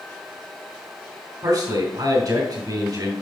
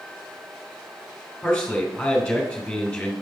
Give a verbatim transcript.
Personally, I object to being